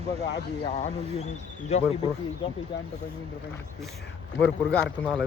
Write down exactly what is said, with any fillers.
बघा आधी अनुज भरपूर गारठून आला